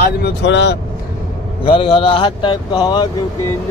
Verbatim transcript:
आज में थोड़ा घरघराहट टाइप का हवा क्योंकि